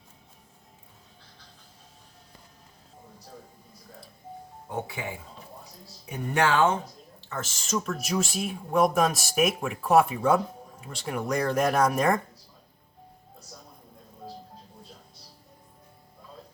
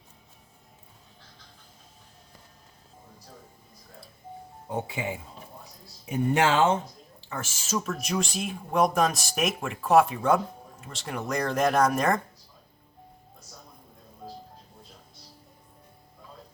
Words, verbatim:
Okay. And now our super juicy, well done steak with a coffee rub. We're just going to layer that on there.